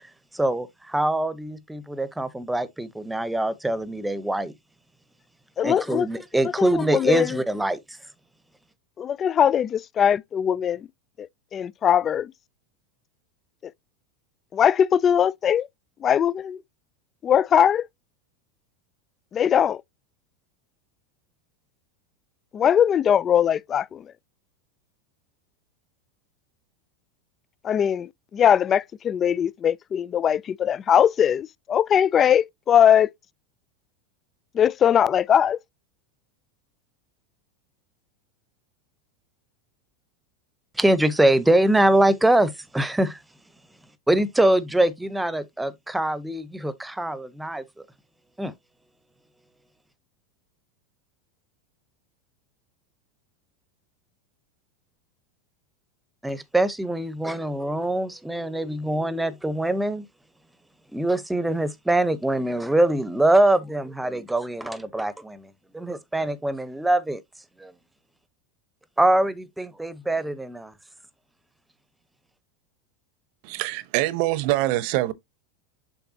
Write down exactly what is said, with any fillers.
So how these people that come from black people, now y'all telling me they white, including look, look, including look the women, Israelites. Look at how they describe the woman in Proverbs. White people do those things. White women work hard. They don't. White women don't roll like black women. I mean, yeah, the Mexican ladies may clean the white people them houses. Okay, great, but they're still not like us. Kendrick say they not like us. But he told Drake, "You're not a, a colleague, you're a colonizer." Mm. Especially when you go in the rooms, man, they be going at the women. You will see them Hispanic women really love them how they go in on the black women. Them Hispanic women love it. Yeah. Already think they better than us. Amos nine and seven.